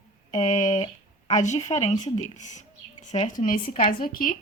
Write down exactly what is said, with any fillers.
é, a diferença deles, certo? Nesse caso aqui,